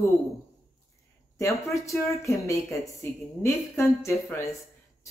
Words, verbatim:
Cool. Temperature can make a significant difference